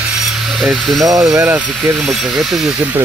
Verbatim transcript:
Este, no, de veras, si quieren molcajetes, yo siempre